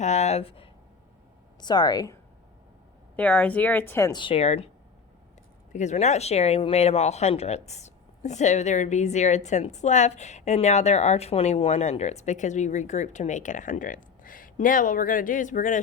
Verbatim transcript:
have, sorry, there are zero tenths shared. Because we're not sharing, we made them all hundredths. So there would be zero tenths left, and now there are twenty-one hundredths because we regrouped to make it a hundredth. Now what we're going to do is we're going to